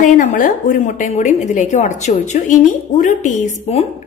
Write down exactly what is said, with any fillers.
നമ്മൾ ഒരു മുട്ടയും കൂടിയും ഇതിലേക്ക് ഉടച്ചൊഴിച്ചു. ഇനി ഒരു ടീസ്പൂൺ